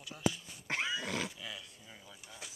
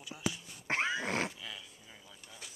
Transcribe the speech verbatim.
Josh? Yeah, you know you like that.